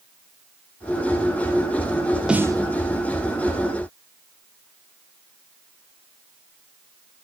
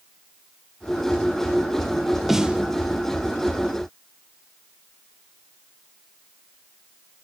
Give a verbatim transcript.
(no speech)